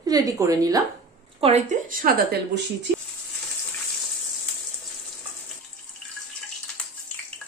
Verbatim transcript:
Ready করে নিলাম। কড়াইতে সাদা তেল বসিয়েছি।